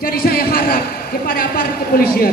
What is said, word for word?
Jadi saya harap kepada aparat kepolisian